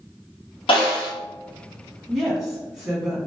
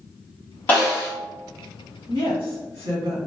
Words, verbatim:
"Yes," said Bud.